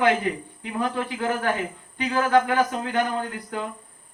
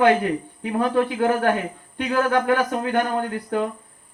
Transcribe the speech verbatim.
पाहिजे, ही महत्वाची गरज आहे. ती गरज आपल्याला संविधानामध्ये दिसतं.